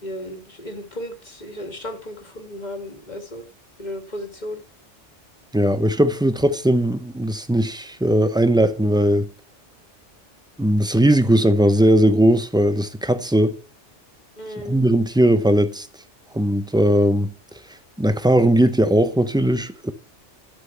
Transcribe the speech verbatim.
ihren, ihren Punkt, ihren Standpunkt gefunden haben, weißt du, ihre Position. Ja, aber ich glaube, ich würde trotzdem das nicht äh, einleiten, weil mh, das Risiko ist einfach sehr, sehr groß, weil das eine Katze die Mhm. anderen Tiere verletzt. Und ähm, ein Aquarium geht ja auch natürlich.